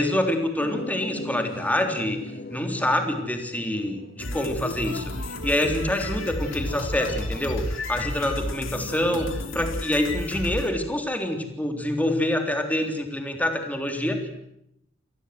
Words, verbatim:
vezes o agricultor não tem escolaridade, não sabe desse, de como fazer isso. E aí a gente ajuda com que eles acessem, entendeu? Ajuda na documentação, pra que, e aí com dinheiro eles conseguem tipo, desenvolver a terra deles, implementar a tecnologia